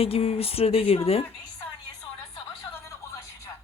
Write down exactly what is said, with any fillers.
gibi bir sürede girdi.